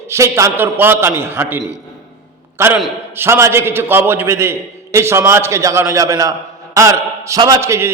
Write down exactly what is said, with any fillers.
সেই তান্তর পথ আমি হাঁটিনি। কারণ সমাজে কিছু কবজ বেঁধে এই সমাজকে জাগানো যাবে না। আর সমাজকে যদি